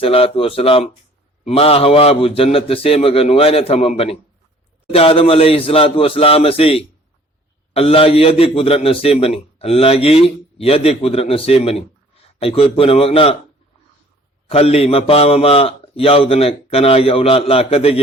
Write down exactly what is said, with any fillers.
salatu wassalam ma hawabu jannata se maga nugaina thamambani adam alayhi salatu wassalam se Allah gi yadi kudrat na sembani Allah gi yadi kudrat na sembani ai koi punamakna khalli mapa mama yaudana kana gi aulad la kadage